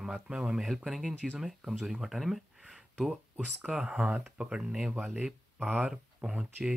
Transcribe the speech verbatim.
परमात्मा है वो हमें हेल्प करेंगे इन चीज़ों में, कमज़ोरी को हटाने में। तो उसका हाथ पकड़ने वाले पार पहुँचे